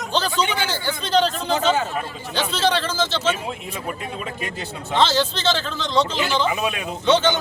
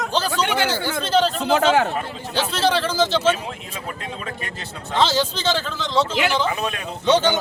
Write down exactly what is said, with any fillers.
ఒక super SP గారు ఎక్కడ ఉన్నారు? ఎస్పీ గారు ఎక్కడ ఉన్నారు చెప్పండి. వీళ్ళు కొట్టింది కూడా కేసు చేసినాం సార్. ఎస్పీ గారు ఎక్కడ ఉన్నారు? లోకల్ ఉన్నారా? లోకల్